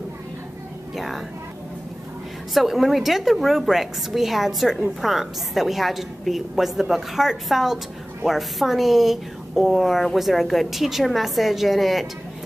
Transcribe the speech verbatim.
Yeah. So when we did the rubrics, we had certain prompts that we had to be, was the book heartfelt or funny, or was there a good teacher message in it?